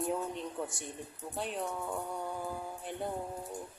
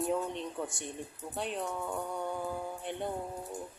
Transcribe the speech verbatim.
Yung lingkod, silip po kayo. Hello.